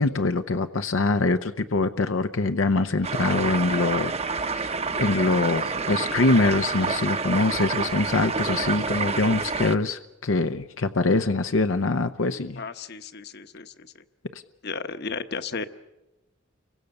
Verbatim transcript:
de lo que va a pasar. Hay otro tipo de terror que ya más centrado en los, en los, los screamers, no sé si lo conoces, que son saltos así, como jump scares que, que aparecen así de la nada, pues, y Ah, sí, sí, sí, sí, sí, sí. es- Ya, ya, ya sé.